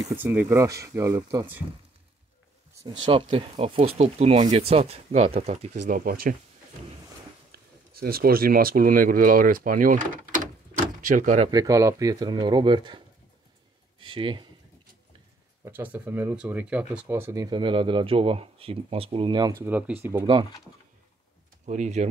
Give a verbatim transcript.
cât sunt de grași, de alăptați. Sunt șapte, au fost opt, unul înghețat. Gata, tati, că-ți dau pace. Sunt scoși din masculul negru de la Aurel Spaniol, cel care a plecat la prietenul meu Robert. Și această femeluță urecheată scoasă din femela de la Giova și masculul neamț de la Cristi Bogdan, părinți germani.